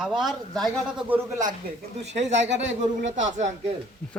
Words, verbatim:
আবার জায়গাটা তো গরুকে লাগবে, কিন্তু সেই জায়গাটা এই গরুগুলোতে আছে আঙ্কেল।